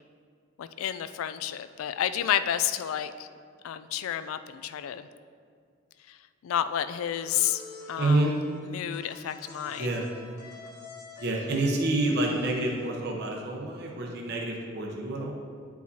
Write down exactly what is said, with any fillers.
like in the friendship. But I do my best to like um, cheer him up and try to not let his um, mood affect mine. Yeah. Yeah, and is he, like, negative more so about his own life, or is he negative towards you at all?